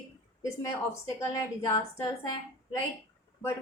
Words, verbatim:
इसमें ऑब्स्टेकल हैं, डिजास्टर्स हैं, राइट, बट